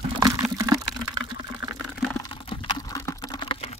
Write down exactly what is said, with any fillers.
(no speech)